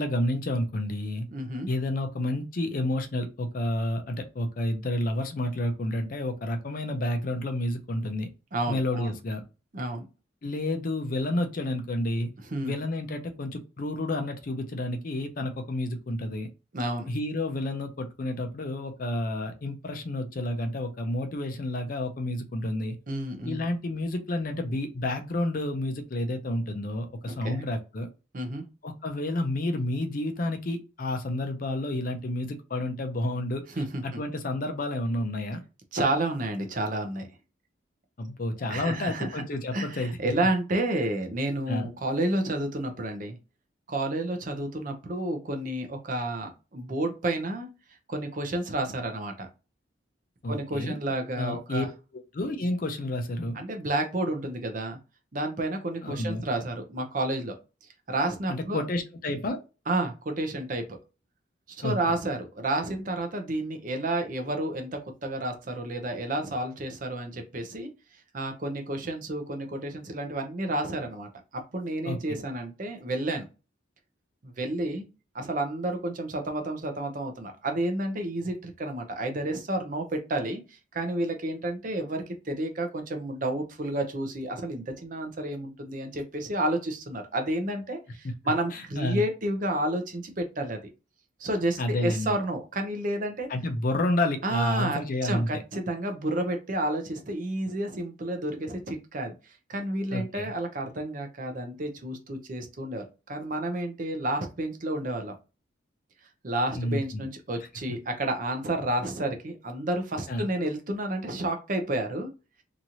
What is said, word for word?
అట్లా గమనించామనుకోండి, హుహు. ఏదైనా ఒక మంచి ఎమోషనల్ ఒక అంటే ఒక ఇద్దరు లవర్స్ మాట్లాడుకుంటుంటే ఒక రకమైన బ్యాక్‌గ్రౌండ్‌లో మ్యూజిక్ ఉంటుంది. అవును. అవును. మెలోడియస్‌గా. అవును. లేదు విలన్ వచ్చాడనుకోండి, హ్మ్. విలన్ ఏంటంటే కొంచెం క్రూరుడు అన్నట్టు చూపించడానికి తనకొక మ్యూజిక్ ఉంటది. అవును. హీరో విలన్ కొట్టుకునేటప్పుడు ఒక ఇంప్రెషన్ వచ్చేలాగా అంటే ఒక మోటివేషన్ లాగా ఒక మ్యూజిక్ ఉంటుంది. హ్మ్. హ్మ్. ఇలాంటి మ్యూజిక్‌లన్నీ అంటే బీ బ్యాక్‌గ్రౌండ్ మ్యూజిక్‌లు ఏదైతే ఉంటుందో ఒక ఓకే. సౌండ్ ట్రాక్ హుహు. ఒకవేళ మీరు మీ జీవితానికి ఆ సందర్భాల్లో ఇలాంటి మ్యూజిక్ పడుంటే బావుండు. అటువంటి సందర్భాలేమన్నా ఉన్నాయా? చాలా ఉన్నాయండి. చాలా ఉన్నాయి. అబ్బో! చాలా ఉంటాయంటే కొంచెం చెప్పొచ్చయితే. ఎలా అంటే నేను ఆ! కాలేజ్‌లో చదువుతున్నప్పుడండి. కాలేజ్‌లో చదువుతున్నప్పుడు కొన్ని ఒక బోర్డ్ పైన కొన్ని క్వెషన్స్ రాసారనమాట. కొన్ని ఓకే. క్వెషన్‌లాగా ఆ! ఒక ఏ బోర్డు ఏం క్వెషన్‌లు రాసారు? అంటే బ్లాక్ బోర్డ్ ఉంటుంది కదా! దానిపైన కొన్ని అవును. క్వెషన్స్ రాసారు మా కాలేజ్‌లో. అంటే రాసినప్పుడు కొటేషన్ టైపా? ఆ! Quotation type. So, okay. రాసారు. రాసిన తర్వాత దీన్ని ఎలా ఎవరు ఎంత కొత్తగా రాస్తారు లేదా ఎలా సాల్వ్ చేస్తారు అని చెప్పేసి ఆహ్, కొన్ని క్వెషన్స్, కొన్ని కొటేషన్స్ ఇలాంటివన్నీ రాసారనమాట. అప్పుడు నేనేం ఓకే. చేశానంటే వెళ్ళాను. వెళ్ళి అసలందరూ కొంచెం సతమతం, సతమతం అవుతున్నారు. అదేందంటే ఈజీ ట్రిక్ అనమాట. ఐదర్ యెస్ ఆర్ నో పెట్టాలి. కానీ వీళ్ళకేంటంటే ఎవరికీ తెలియక కొంచెం డౌట్‌ఫుల్‌గా చూసి అసలు ఇంత చిన్న ఆన్సర్ ఏముంటుంది అని చెప్పేసి ఆలోచిస్తున్నారు. అదేందంటే మనం ఆ! క్రియేటివ్‌గా ఆలోచించి పెట్టాలది. సో, జస్ట్ యెస్ అదేలెండి. ఆర్ నో కానీ ఈళ్ళేదంటే అంటే బుర్రుండాలి. ఆ! ఆ ఆన్సర్ అచ్చం. చేయాలంటే. ఖచ్చితంగా బుర్ర పెట్టి ఆలోచిస్తే ఈజీగా, సింపుల్‌గా దొరికేసే చిట్కా అది. కానీ వీళ్ళేంటే ఓకే. ఆళ్ళకర్థం గాక అదంతే చూస్తూ, చేస్తూ ఉండేవారు. కానీ మనమేంటి లాస్ట్ బెంచ్‌లో ఉండేవాళ్ళం. లాస్ట్ బెంచ్ హుహు. నుంచి వచ్చి అక్కడ ఆన్సర్ రాసేసరికి అందరూ ఫస్ట్ ఆ! నేనెళ్తున్నానంటే షాక్ అయిపోయారు.